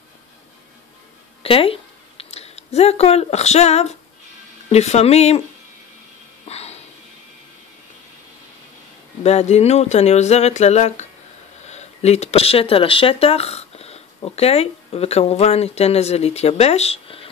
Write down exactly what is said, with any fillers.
אוקיי? זה הכל. עכשיו, לפעמים, בעדינות אני עוזרת ללק להתפשט על השטח, אוקיי? וכמובן ניתן לזה להתייבש.